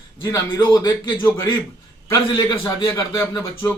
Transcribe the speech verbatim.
जिन अमीरों को देख के जो गरीब कर्ज लेकर शादियां करते हैं अपने बच्चों